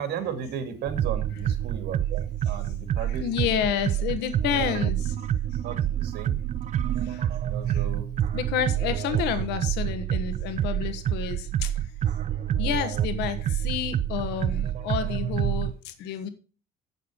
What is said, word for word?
At the end of the day, it depends on the school you attend, and the private school Yes, it um, depends. is not the same. You know, so Because if something I've understood in, in, in public school is, yes, they might see um all the whole the